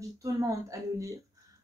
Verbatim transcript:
tout le monde à le lire.